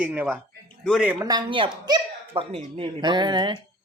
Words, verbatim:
จริงเลยวะดูดิมันนั่งเงียบกิ๊บบักนี่นี่นี่บักนี่